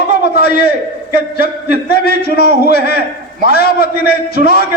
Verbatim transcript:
बताइए कि जब जितने भी चुनाव हुए हैं मायावती ने चुनाव